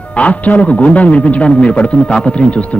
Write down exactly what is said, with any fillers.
after all ఒక గూండాను వినిపించడానికి మీరు పడుతున్న తాపత్రయం చూస్తుంటే